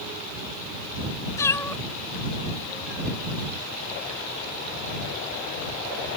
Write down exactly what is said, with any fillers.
(no speech)